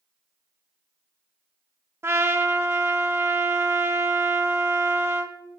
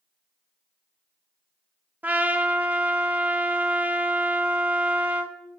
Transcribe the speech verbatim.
(no speech)